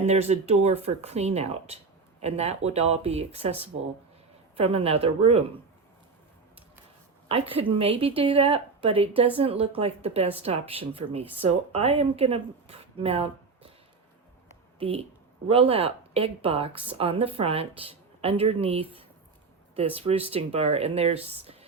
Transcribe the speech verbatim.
And there's a door for clean out, and that would all be accessible from another room. I could maybe do that, but it doesn't look like the best option for me. So I am gonna mount the rollout egg box on the front underneath this roosting bar, and there's